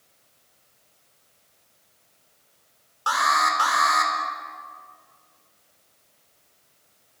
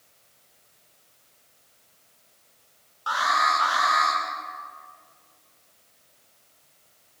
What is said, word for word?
(no speech)